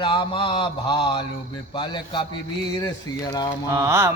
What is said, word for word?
रामा भालू विपल कपि वीर सिया रामा।